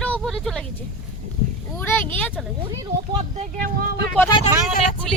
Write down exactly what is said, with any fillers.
উপরে চলে গেছে, উড়ে গিয়ে চলে গেছে। ওপর থেকে ও কোথায় দাঁড়িয়ে